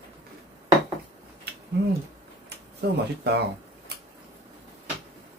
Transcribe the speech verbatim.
음, 새우 맛있다.